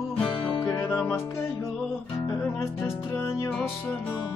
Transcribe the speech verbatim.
No queda más que yo en este extraño salón.